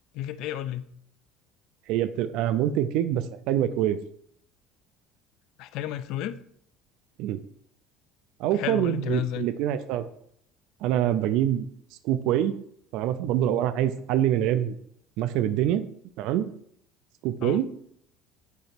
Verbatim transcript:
كيكه ايه؟ قول لي. هي بتبقى مولتن كيك بس محتاج مايكرويف. محتاجه مايكرويف؟ مم. او حلو، قول لي فرن، بتعملها ازاي. الاثنين هيشتغلوا. انا بجيب سكوب واي. فمثلا برضه لو انا عايز احلي من غير ما اخرب الدنيا، تمام. سكوب اه. واي.